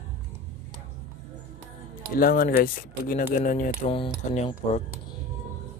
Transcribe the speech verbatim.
Kailangan guys, pag ginagano nyo itong kanyang pork,